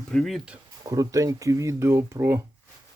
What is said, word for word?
Привіт! Коротеньке відео про